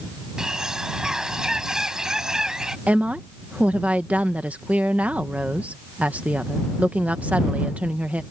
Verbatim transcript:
Am I? What have I done that is queer now, Rose? Asked the other, looking up suddenly and turning her head.